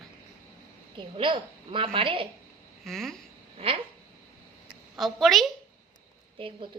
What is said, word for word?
কি হলো মা পারে হ্যাঁ হ্যাঁ অফ করি দেখবো।